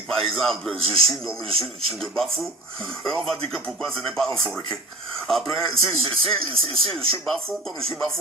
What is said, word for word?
Par exemple, je suis nommé, je suis, je te bafoue, mm. et on va dire que pourquoi ce n'est pas un forquet. Après, si je, si, si, si je suis bafou, comme je suis bafou,